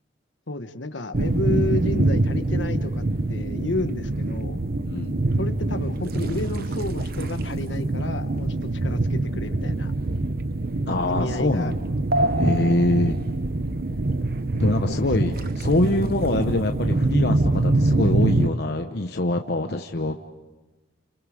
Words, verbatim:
そうです。なんか、ウェブ人材足りてないとかって言うんですけど、うん。それって多分本当に上の層の人が足りないから、もうちょっと力つけてくれみたいな意ああ、味合いが。そうなんだ。へえ。でもなんかすごい、そういうものはやっぱでもやっぱりフリーランスの方ってすごい多いような印象はやっぱ私は